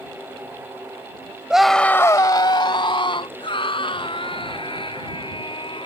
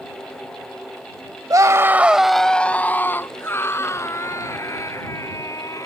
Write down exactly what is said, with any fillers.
(no speech)